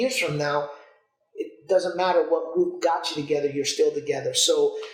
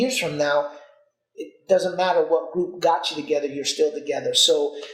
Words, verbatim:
years from now, it doesn't matter what group got you together, you're still together. So